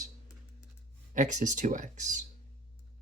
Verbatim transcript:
x is two x.